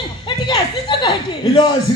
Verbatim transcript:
এটিকে আসিছ কাহিকি?